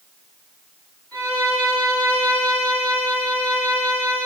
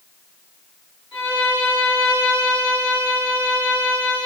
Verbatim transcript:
(no speech)